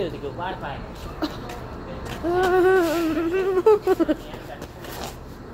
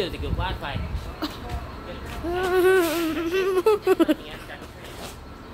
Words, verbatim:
thì cứ quát vậy